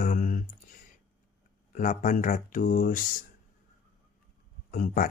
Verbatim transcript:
delapan ratus empat.